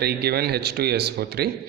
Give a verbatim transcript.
I given H two S O three.